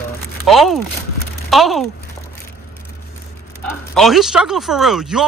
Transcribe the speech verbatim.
Oh! Oh! Oh, he's struggling for real. You